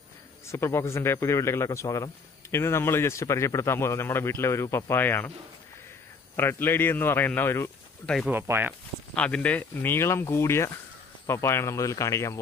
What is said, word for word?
Super ബോക്സിൻ്റെ പുതിയ വീട്ടിലേക്ക് എല്ലാവർക്കും സ്വാഗതം. ഇന്ന് നമ്മൾ ജസ്റ്റ് പരിചയപ്പെടുത്താൻ പോകുന്നത് നമ്മുടെ വീട്ടിലെ ഒരു പപ്പായയാണ്. റെഡ് ലേഡി എന്ന് പറയുന്ന ഒരു ടൈപ്പ് പപ്പായ. അതിൻ്റെ നീളം കൂടിയ പപ്പായാണ് നമ്മളിതിൽ കാണിക്കാൻ പോകുന്നത്.